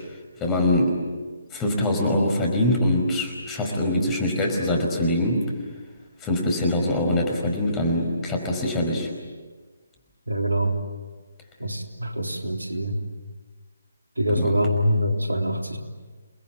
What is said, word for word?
wenn man fünftausend Euro verdient und schafft irgendwie zwischendurch Geld zur Seite zu legen, fünftausend bis zehntausend Euro netto verdient, dann klappt das sicherlich. Ja, genau. Das, das ist mein Ziel. Die ganze Genau. zweihundertzweiundachtzig.